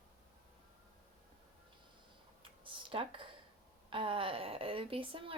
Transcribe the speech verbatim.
Stuck, uh, it would be similar